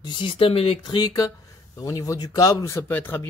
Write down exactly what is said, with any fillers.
du système électrique au niveau du câble, où ça peut être abîmé.